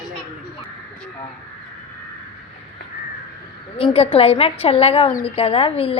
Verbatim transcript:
ఇంకా క్లైమేట్ చల్లగా ఉంది కదా, వీళ్ళ